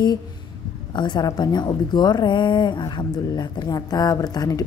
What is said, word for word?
uh, sarapannya Obi goreng. Alhamdulillah ternyata bertahan hidup